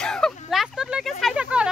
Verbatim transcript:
লাষ্টত লৈকে চাই থাকক